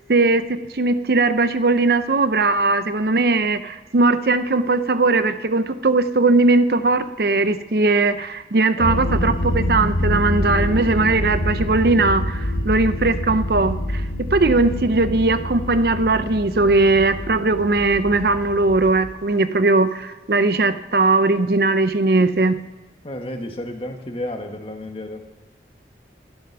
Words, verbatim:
Se, se ci metti l'erba cipollina sopra, secondo me smorzi anche un po' il sapore perché con tutto questo condimento forte rischi che diventa una cosa troppo pesante da mangiare, invece magari l'erba cipollina lo rinfresca un po'. E poi ti consiglio di accompagnarlo al riso, che è proprio come, come fanno loro, ecco, quindi è proprio la ricetta originale cinese. Eh, vedi, sarebbe anche ideale per la mia dieta.